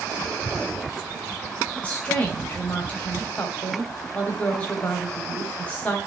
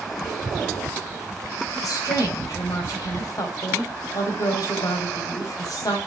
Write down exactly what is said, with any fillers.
It's strange, remarked the colonel thoughtfully, while the girls regarded the youth with some